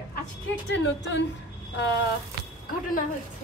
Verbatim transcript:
আজকে একটা নতুন ঘটনা হচ্ছে।